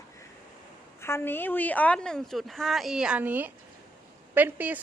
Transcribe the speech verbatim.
คันนี้ วีออส หนึ่งจุดห้าอี อันนี้เป็นปี